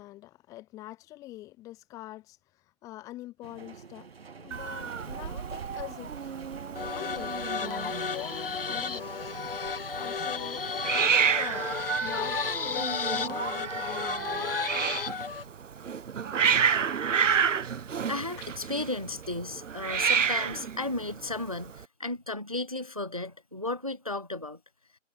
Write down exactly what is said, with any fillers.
and uh, it naturally discards uh, an important step. But now it assumes only that both animals also prefer not to interact with I have experienced this. Uh, sometimes I meet someone and completely forget what we talked about.